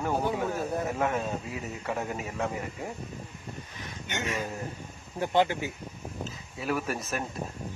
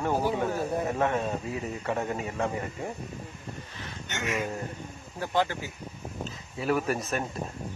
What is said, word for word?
எல்லாம் வீடு கடகன்னு எல்லாமே இருக்கு. இந்த பாட்டு எப்படி எழுபத்தஞ்சு சென்ட்